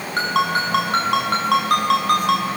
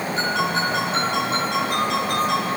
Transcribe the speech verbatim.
(no speech)